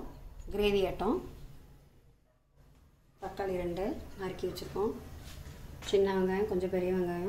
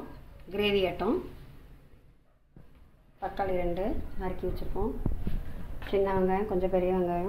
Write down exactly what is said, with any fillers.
Gravy item. தக்காளி ரெண்டு நறுக்கி வச்சுருக்கோம். சின்ன வெங்காயம், கொஞ்சம் பெரிய வெங்காயம்,